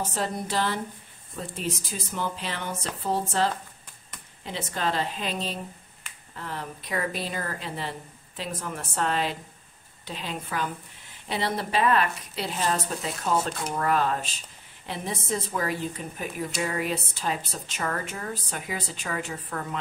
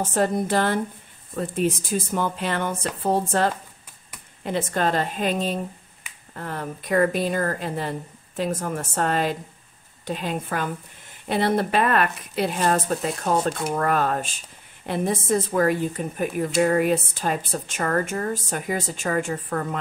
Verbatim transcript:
All said and done, with these two small panels, it folds up and it's got a hanging um, carabiner and then things on the side to hang from. And on the back it has what they call the garage, and this is where you can put your various types of chargers. So here's a charger for my